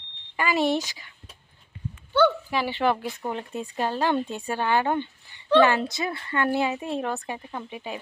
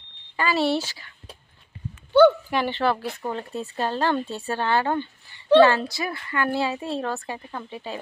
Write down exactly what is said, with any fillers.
కనిష్క కనిష్ బాబుకి స్కూల్కి తీసుకెళ్ళడం తీసుకురావడం లంచ్ అన్నీ అయితే ఈ రోజుకైతే కంప్లీట్ అయిపోయింది.